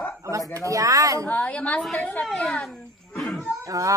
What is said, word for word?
Mas, yan. Uh, yung master chef yan. Ah.